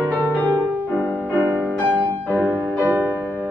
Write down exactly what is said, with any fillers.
(no speech)